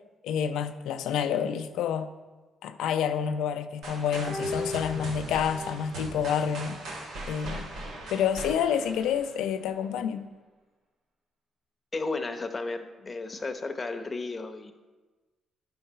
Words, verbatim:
eh, más la zona del obelisco, a- hay algunos lugares que están buenos y son zonas más de casa, más tipo barrio. Eh, pero sí, dale, si querés, eh, te acompaño. Es buena esa también, eh, cer- cerca del río y